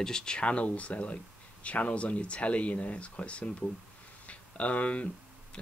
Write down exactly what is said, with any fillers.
They're just channels. They're like channels on your telly. You know, it's quite simple. Um,